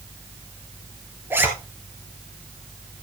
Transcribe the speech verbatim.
(no speech)